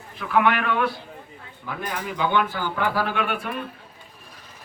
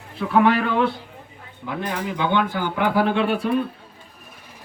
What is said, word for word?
सुखमय रहोस् भन्ने हामी भगवानसँग प्रार्थना गर्दछौँ।